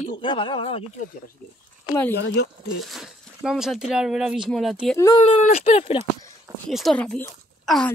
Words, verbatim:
Tú, graba, graba, graba, yo tiro a tierra si quieres. Vale. Y ahora yo te... Vamos a tirar ahora mismo la tierra. No, no, no, no, espera, espera. Esto es rápido. Ah,